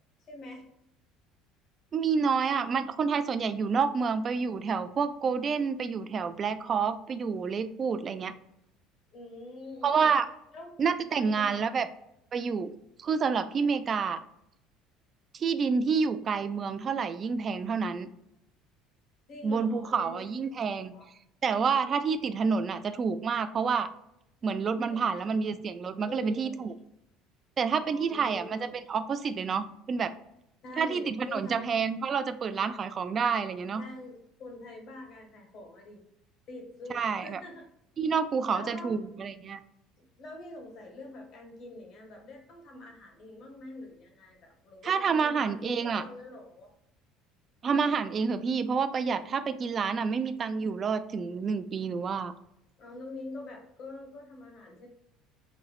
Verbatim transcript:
ใช่ไหมมีน้อยอ่ะมันคนไทยส่วนใหญ่อยู่นอกเมืองไปอยู่แถวพวกโกลเด้นไปอยู่แถวแบล็คฮอคไปอยู่เลควูดอะไรเงี้ยอืเพราะว่ามแล้วน่าจะแต่งงานแล้วแบบไปอยู่คือสำหรับที่อเมริกาที่ดินที่อยู่ไกลเมืองเท่าไหร่ยิ่งแพงเท่านั้นจริงเหรอบนภูเขาอ่ะยิ่งแพงแต่ว่าถ้าที่ติดถนนอ่ะจะถูกมากเพราะว่าเหมือนรถมันผ่านแล้วมันมีแต่เสียงรถมันก็เลยเป็นที่ถูกแต่ถ้าเป็นที่ไทยอ่ะมันจะเป็นออ p o s ิ t e เลยเนาะเป็นแบบใช่ถ้าที่ติดถนนจะแพงเพราะเราจะเปิดร้านขายของได้อะไรเงี้ยเนาะ ใช่คนไทยบ้าการขายของอะดิติดสุใช่ด แบบที่นอกภู เขาจะถูแล้ว กอะไรเงี้ยแล้วพี่สงสัยเรื่องแบบการกินอย่างเงี้ยแบบได้ต้องทำอาหารเองบ้างไหมหรือยังไงแบบหรือว่าถ้าทำอาหารเองอ่ะซื้อเหรอทำอาหารเองเหอะพี่เพราะว่าประหยัดถ้าไปกินร้านอ่ะไม่มีตังค์อยู่รอดถึงหนึ่งปีหรือว่า เอาน้องนิ้งก็แบบก็ก็ทำอาหารใช่ไหม